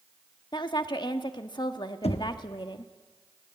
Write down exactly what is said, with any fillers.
That was after Anzac and Sovla had been evacuated.